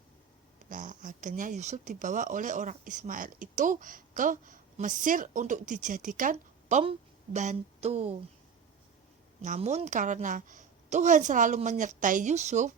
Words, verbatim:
Nah, akhirnya Yusuf dibawa oleh orang Ismail itu ke Mesir untuk dijadikan pembantu. Namun karena Tuhan selalu menyertai Yusuf,